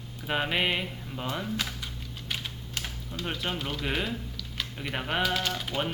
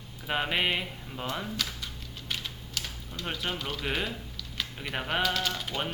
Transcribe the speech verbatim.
그 다음에 한번 컨솔 점 로그 여기다가 원